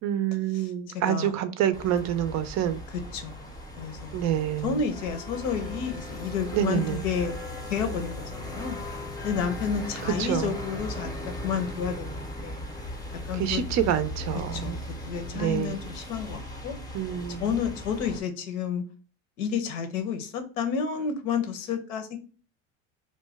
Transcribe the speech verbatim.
음. 아주 제가 갑자기 그만두는 것은 그쵸. 그래서 네. 저는 이제 서서히 이제 일을 네네네. 그만두게 되어 버린 거잖아요. 근데 남편은 그쵸. 자의적으로 자기가 그만둬야 된다는데 약간 그게 그 쉽지가 않죠. 그쵸. 그 둘의 차이는 네. 좀 심한 것 같고 음. 저는 저도 이제 지금 일이 잘 되고 있었다면 그만뒀을까 생